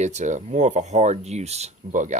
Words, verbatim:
It's a more of a hard use bug out.